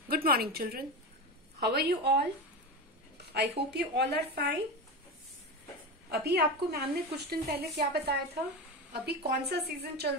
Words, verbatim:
Good morning, children. How are you all? I hope you all are fine. अभी आपको ma'am ने कुछ दिन पहले क्या बताया था? अभी कौन सा सीजन चल